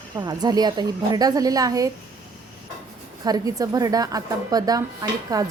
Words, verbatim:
पहा झाली आता ही भरडा झालेला आहे खारकीचा भरडा. आता बदाम आणि काजू